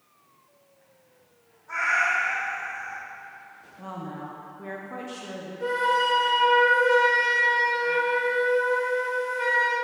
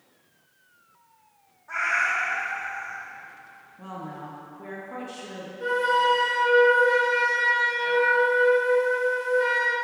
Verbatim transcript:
Well now, we are quite sure that